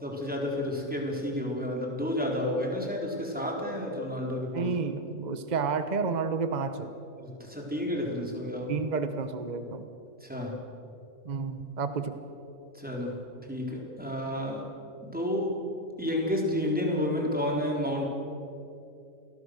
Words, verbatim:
सबसे ज़्यादा फिर उसके मेसी के हो गए, मतलब दो ज़्यादा हो गए ना शायद, उसके सात है मतलब रोनाल्डो के पाँच। नहीं, उसके आठ है, रोनाल्डो के पाँच है। अच्छा, तीन का डिफरेंस हो गया। तीन का डिफरेंस हो गया एकदम। अच्छा, हम्म आप पूछो। चलो ठीक है। आ, तो यंगेस्ट इंडियन वुमेन कौन है माउंट